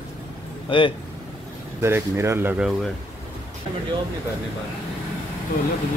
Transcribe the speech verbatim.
इधर एक मिरर लगा हुआ है।